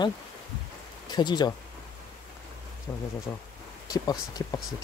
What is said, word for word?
켜지죠. 저 저 저 저 kit박스 kit박스